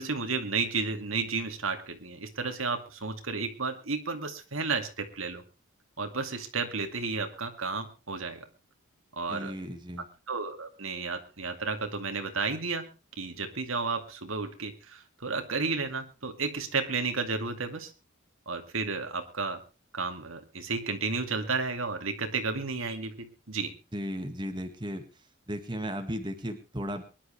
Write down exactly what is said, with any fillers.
से मुझे अब नई चीज़ें नई जिम स्टार्ट करनी है। इस तरह से आप सोच कर एक बार एक बार बस पहला स्टेप ले लो और बस स्टेप लेते ही आपका काम हो जाएगा। और जी, जी। बाकी तो अपने या यात्रा का तो मैंने बता ही दिया कि जब भी जाओ आप सुबह उठ के थोड़ा कर ही लेना, तो एक स्टेप लेने का ज़रूरत है बस और फिर आपका काम अ, ऐसे ही कंटिन्यू चलता रहेगा और दिक्कतें कभी नहीं आएँगी फिर। जी। जी, जी, देखिए देखिए मैं अभी देखिए थोड़ा